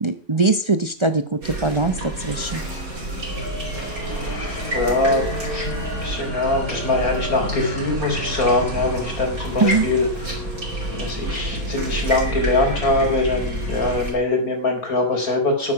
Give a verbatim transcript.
Wie, wie ist für dich da die gute Balance dazwischen? Ja, bisschen, ja, das mache ich eigentlich nach Gefühl, muss ich sagen. Ja, wenn ich dann zum Mhm. Beispiel, dass ich ziemlich lang gelernt habe, dann ja, meldet mir mein Körper selber zurück.